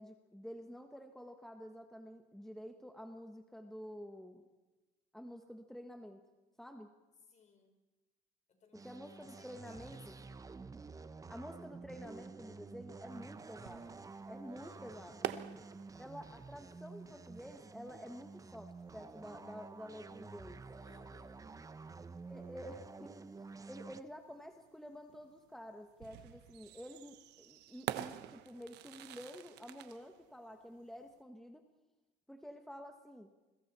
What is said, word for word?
de, deles não terem colocado exatamente direito a música do a música do treinamento, sabe? Sim. Eu também. Porque a música do treinamento, a música do treinamento do desenho é muito pesada, é muito pesada. Ela, a tradução em português, ela é muito soft perto da, da, da letra em inglês. Ele, ele já começa esculhambando todos os caras, que é tipo assim, ele, e, e, tipo, meio que humilhando a Mulan, que tá lá, que é mulher escondida, porque ele fala assim,